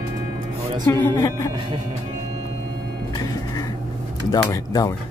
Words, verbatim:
おやすみ。ダメダメ。